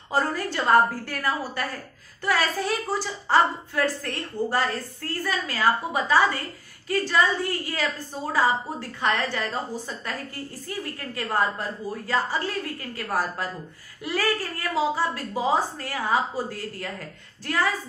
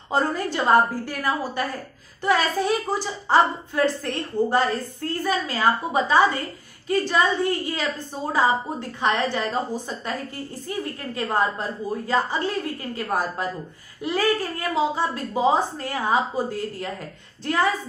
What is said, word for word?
और उन्हें जवाब भी देना होता है। तो ऐसे ही कुछ अब फिर से होगा इस सीजन में। आपको बता दें कि जल्द ही ये एपिसोड आपको दिखाया जाएगा। हो सकता है कि इसी वीकेंड के वार पर हो या अगले वीकेंड के वार पर हो, लेकिन ये मौका बिग बॉस ने आपको दे दिया है। जी हाँ,